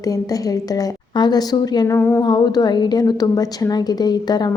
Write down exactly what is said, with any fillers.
ಅಂತ ಹೇಳ್ತಾಳೆ. ಆಗ ಸೂರ್ಯನು ಹೌದು ಐಡಿಯಾನು ತುಂಬಾ ಚೆನ್ನಾಗಿದೆ, ಈ ತರ